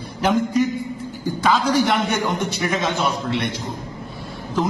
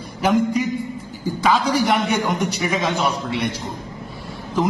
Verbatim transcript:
আমি তাড়াতাড়ি জানকে অন্তত ছেলেটাকে আজ হসপিটালাইজ করবো।